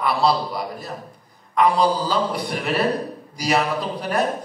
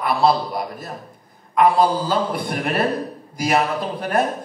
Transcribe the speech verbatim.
Amal var biliyor musun? Amallam üstüne veren, diyanatın üstüne